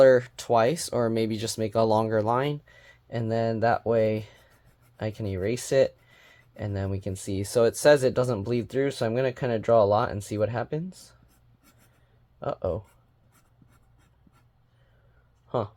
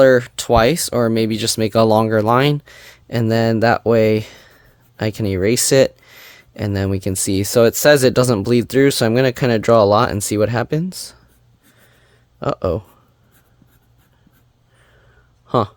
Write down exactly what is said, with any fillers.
twice, or maybe just make a longer line, and then that way I can erase it, and then we can see. So it says it doesn't bleed through, so I'm going to kind of draw a lot and see what happens. Uh-oh. Huh.